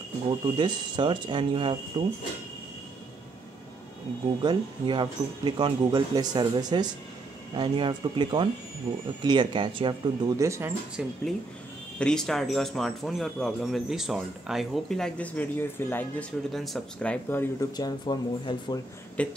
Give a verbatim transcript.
go to this search and you have to Google, you have to click on Google Play Services and you have to click on Clear Cache. You have to do this and simply restart your smartphone. Your problem will be solved. I hope you like this video. If you like this video, then subscribe to our YouTube channel for more helpful tips.